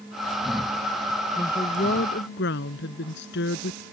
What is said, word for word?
and the rod of ground had been stirred with